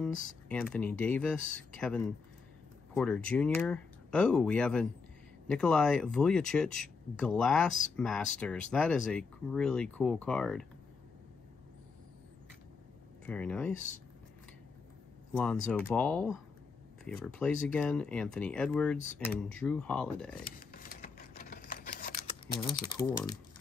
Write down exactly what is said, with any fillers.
Anthony Davis, Kevin Porter Junior Oh, we have a Nikolai Vujacic Glass Masters. That is a really cool card. Very nice. Lonzo Ball, if he ever plays again, Anthony Edwards, and Drew Holiday. Yeah, that's a cool one.